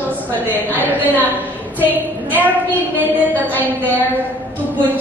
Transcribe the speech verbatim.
pa din. I'm gonna take every minute that I'm there to put